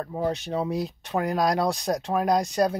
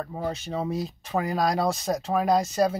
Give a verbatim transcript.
Morrison owe me twenty-nine oh seven, twenty-nine seventy.